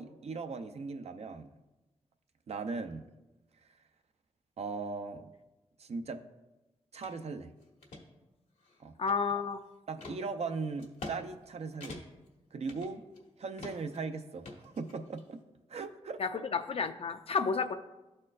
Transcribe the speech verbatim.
일억 원이 생긴다면 나는 어 진짜 차를 살래. 어. 아, 딱 일억 원짜리 차를 살래. 그리고 현생을 살겠어. 야, 그것도 나쁘지 않다. 차 뭐 살 거야?